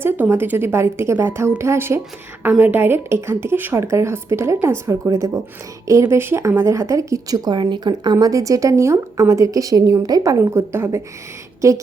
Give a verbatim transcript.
তোমাদের যদি বাড়ির থেকে ব্যথা উঠে আসে আমরা ডাইরেক্ট এখান থেকে সরকারি হসপিটালে ট্রান্সফার করে দেব। এর বেশি আমাদের হাতে আর কিচ্ছু করার নেই, কারণ আমাদের যেটা নিয়ম আমাদেরকে সেই নিয়মটাই পালন করতে হবে। কে